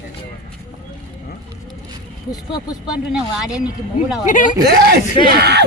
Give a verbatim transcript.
పుష్ప పుష్ప అంటున్నావు ఆడే నీకు మూడవ